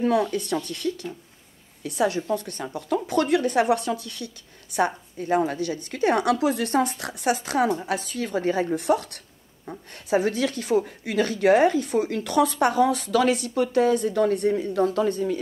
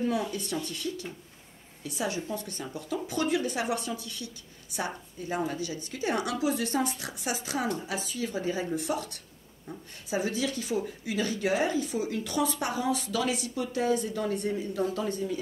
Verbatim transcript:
et scientifique, et ça je pense que c'est important, produire des savoirs scientifiques, ça, et là on a déjà discuté, hein, impose de s'astreindre à suivre des règles fortes, hein. Ça veut dire qu'il faut une rigueur, il faut une transparence dans les hypothèses et dans les, dans, dans les